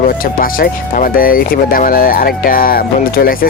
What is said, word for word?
হচ্ছে বাসায়। আমাদের ইতিমধ্যে আমাদের আরেকটা বন্ধু চলে এসেছে,